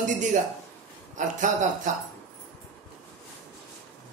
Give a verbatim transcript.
ಹೊಂದಿದ್ದೀಗ ಅರ್ಥಾತ್ ಅರ್ಥ